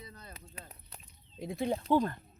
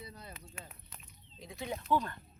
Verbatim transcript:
এটা তুই ও মা